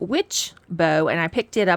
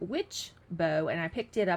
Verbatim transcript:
witch bow, and I picked it up